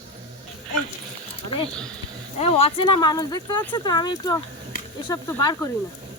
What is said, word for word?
আরে অচেনা মানুষ দেখতে পাচ্ছ তো, আমি একটু এসব তো বার করি না।